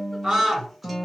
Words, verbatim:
Ah.